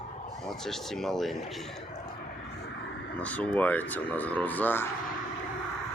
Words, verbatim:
Оце ж ці маленькі. Насувається в нас гроза.